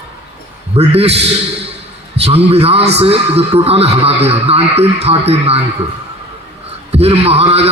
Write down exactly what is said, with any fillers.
British संविधान से जो टोटल हटा दिया नाइनटीन थर्टी नाइन को। फिर महाराजा